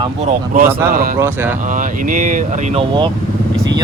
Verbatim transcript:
Lampu rock bros, lampu belakang rock bros ya. Uh, ini Rhino Walk.